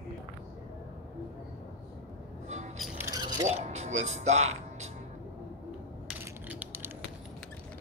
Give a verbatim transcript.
What was that?